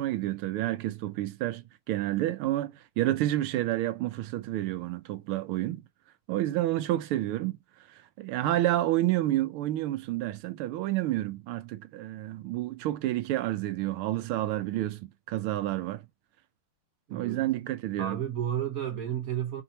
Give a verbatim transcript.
gidiyor tabii. Herkes topu ister genelde ama yaratıcı bir şeyler yapma fırsatı veriyor bana topla oyun. O yüzden onu çok seviyorum. Ya hala oynuyor muyum, oynuyor musun dersen tabii oynamıyorum artık. E, bu çok tehlike arz ediyor. Halı sahalar biliyorsun, kazalar var. O yüzden Evet. dikkat ediyorum. Abi bu arada benim telefonum